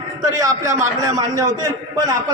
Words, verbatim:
तरी आपल्या मागण्या मान्य होतील. पण आपण